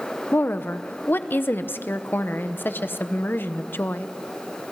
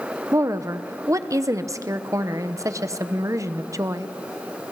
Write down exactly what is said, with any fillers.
Moreover, what is an obscure corner in such a submersion of joy?